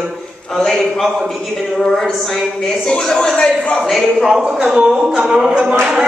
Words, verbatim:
Uh, Lady Crawford be giving the word, the same message. Who is, who is Lady Crawford? Lady Crawford, come on, come on, come on.